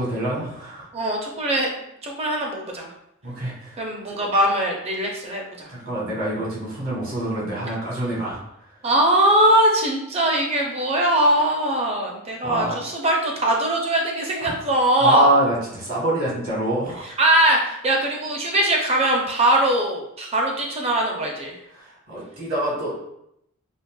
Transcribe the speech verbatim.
되려나? 어 초콜릿 초콜릿 하나 먹어보자. 오케이. 그럼 뭔가 마음을 릴렉스를 해보자. 잠깐만 내가 이거 지금 손을 못 써서 그런데 하나 가져내봐. 아 진짜 이게 뭐야. 내가 아. 아주 수발도 다 들어줘야 되게 생겼어. 아 나 진짜 싸버리다 진짜로. 아 야 그리고 휴게실 가면 바로 바로 뛰쳐나가는 거 알지? 어 뛰다가 또